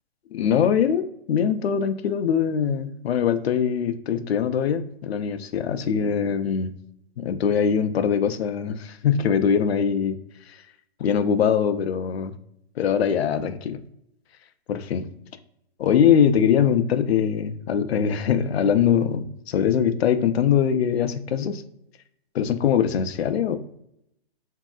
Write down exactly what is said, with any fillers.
No, bien, bien, todo tranquilo. tuve- Bueno, igual estoy, estoy estudiando todavía en la universidad, así que mm, tuve ahí un par de cosas que me tuvieron ahí bien ocupado, pero, pero ahora ya tranquilo, por fin. Oye, te quería preguntar, eh, al- eh, hablando sobre eso que estabas contando de que haces clases, pero son como presenciales o...